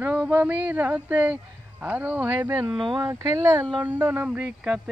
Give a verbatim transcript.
রবামি রাতে আরো হেবেন নোয়া খেলা লন্ডন আমেরিকাতে।